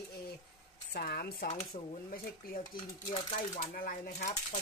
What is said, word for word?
เอสามสองศูนย์ไม่ใช่เกลียวจีนเกลียวไต้หวันอะไรนะครับ